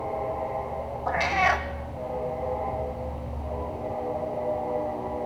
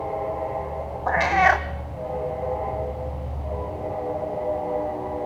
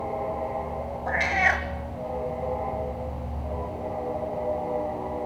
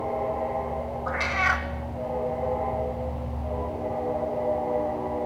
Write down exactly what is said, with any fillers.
(no speech)